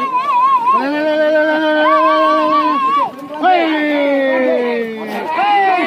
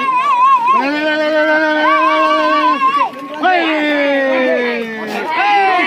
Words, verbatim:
来来来来来来来来来来！